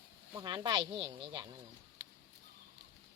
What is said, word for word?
มหันใบแห้งเนี่ยอย่างนั้น